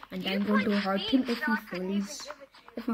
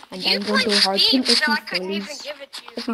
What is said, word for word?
And I'm going to hard pin if you please.